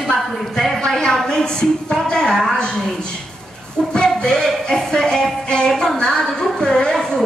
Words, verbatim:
Baturité vai realmente se empoderar, gente. O poder é, é, é emanado do povo.